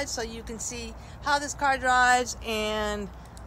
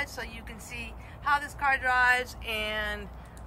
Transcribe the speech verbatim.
so you can see how this car drives and